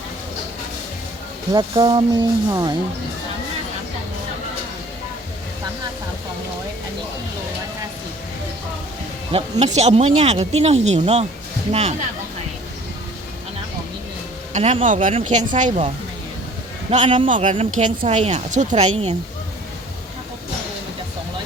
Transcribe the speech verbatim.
แล้วก็มีหอยสามห้าสามสองร้อยอันนี้กิโลละห้าสิบแล้วมันจะเอาเมื่อยากหรือที่น้องหิวเนาะน้ำน้ำออกไหนเอาน้ำออกนิดนึงอันน้ำออกแล้วน้ำแข็งไส้บ่เนาะอันน้ำออกแล้วน้ำแข็งไส้อ่ะชุดเท่าไหร่ยังไง